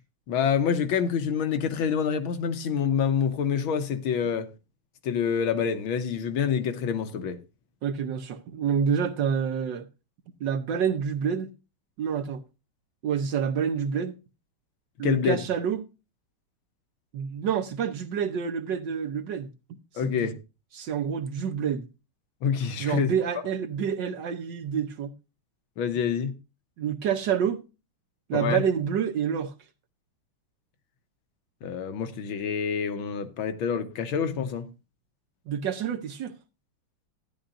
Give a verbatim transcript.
Bah, moi, je veux quand même que tu demandes les quatre éléments de réponse, même si mon, ma- mon premier choix, c'était euh, c'était le, la baleine. Mais vas-y, je veux bien les quatre éléments, s'il te plaît. Ok, bien sûr. Donc déjà, tu as la baleine du bled. Non, attends. Ouais, c'est ça, la baleine du bled. Le Quel bled? cachalot. Non, c'est pas du bled, euh, le bled, euh, le bled. C'est Ok, c'est en gros du bled. ok, je Genre connais. B-A-L, B-L-A-I-D, tu vois. Vas-y, vas-y. Le cachalot, la Ouais. baleine bleue et l'orque. Euh, moi, je te dirais, on en a parlé tout à l'heure, le cachalot, je pense, hein. De cachalot, t'es sûr?